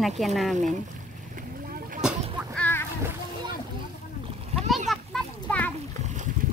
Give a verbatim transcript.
Nakyan namin.